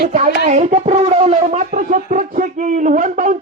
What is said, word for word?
चालला हेलिकॉप्टर उडवलं मात्र क्षेत्ररक्षक येईल वन बाउंड